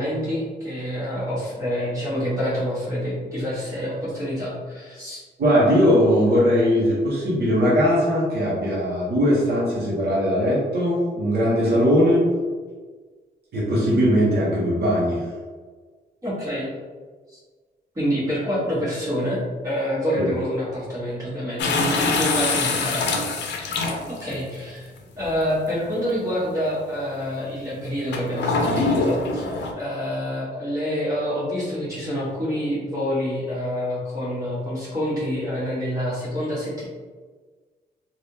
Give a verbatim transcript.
Che eh, offre, diciamo che Baratok offre de- diverse opportunità. Guardi, io vorrei, se possibile, una casa che abbia due stanze separate da letto, un grande salone e possibilmente anche due bagni. Ok, quindi per quattro persone eh, vorrebbe un, Sì. un appartamento, ovviamente, quindi tutti con bagni separati. Ok, Eh, per quanto riguarda eh, il periodo che abbiamo stabilito, eh, le- ho ho visto che ci sono alcuni voli eh, con, con sconti eh, nella seconda settimana